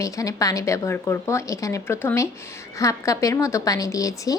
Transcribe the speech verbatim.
এখানে পানি ব্যবহার করব। এখানে প্রথমে হাফ কাপের মতো পানি দিয়েছি।